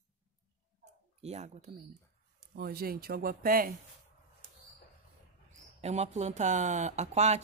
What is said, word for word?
E água também, né? Ó, gente, o aguapé é uma planta aquática